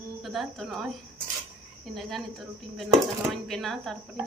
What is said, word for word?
कदा तो नय इन गानी तो रुटी बना नय बना तारपरे